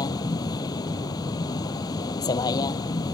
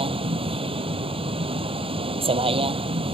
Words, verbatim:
Sabay yan.